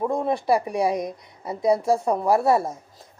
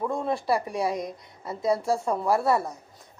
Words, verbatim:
बुडवूनच टाकले आहे आणि त्यांचा संहार झाला आहे.